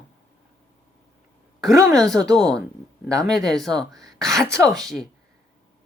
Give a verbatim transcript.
그러면서도 남에 대해서 가차없이